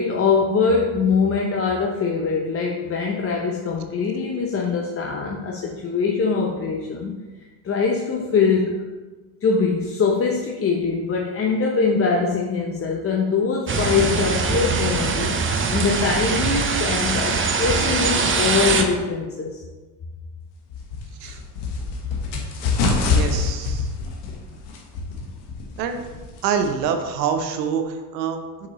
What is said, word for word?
Awkward moment are the favorite, like when Travis completely misunderstands a situation or operation, tries to feel to be sophisticated but end up embarrassing himself, and those vibes are so funny, and the timings and the expression make all the differences. And I love how show uh,